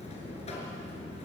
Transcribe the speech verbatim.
(no speech)